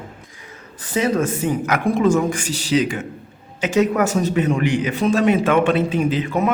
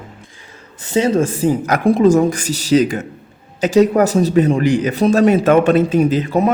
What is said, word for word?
Sendo assim, a conclusão que se chega é que a equação de Bernoulli é fundamental para entender como